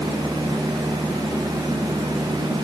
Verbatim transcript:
(no speech)